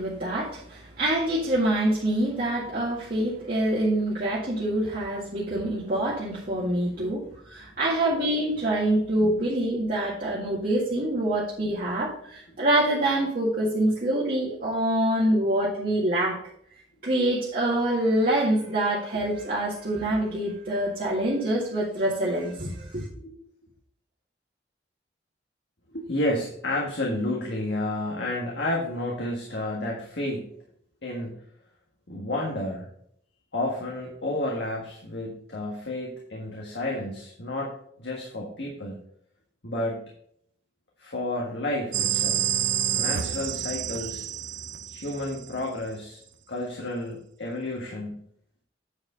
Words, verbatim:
with that. And it reminds me that uh, faith in gratitude has become important for me too. I have been trying to believe that uh, noticing what we have rather than focusing slowly on what we lack creates a lens that helps us to navigate the challenges with resilience. Yes, absolutely. Uh, and I've noticed uh, that faith in wonder often overlaps with uh, faith in resilience, not just for people, but for life itself. Natural cycles, human progress, cultural evolution,